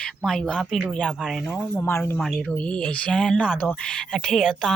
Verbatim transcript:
မှာယူအားပေးလို့ရပါတယ်နော်မမတို့ညီမလေးတို့ရေအရန်လာတော့အထက်အသား